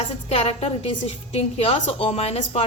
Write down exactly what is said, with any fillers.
As its character, it is shifting here. So O minus part